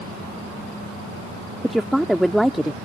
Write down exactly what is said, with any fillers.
But your father would like it if